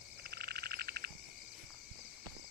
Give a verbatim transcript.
(no speech)